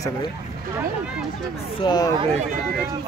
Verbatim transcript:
सगळे सगळे